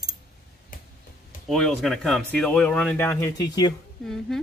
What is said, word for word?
oil's gonna come. See the oil running down here, T Q? Mm-hmm.